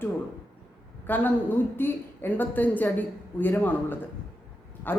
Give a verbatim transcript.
പറ്റുള്ളൂ. കാരണം നൂറ്റി എൺപത്തഞ്ച് അടി ഉയരമാണുള്ളത്.